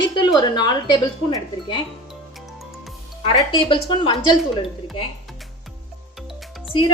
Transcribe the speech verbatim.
மல்லித்தூள் ஒரு நாலு டேபிள் ஸ்பூன் எடுத்திருக்கேன். அரை டேபிள் ஸ்பூன் மஞ்சள் தூள் எடுத்திருக்கேன். சீரகம்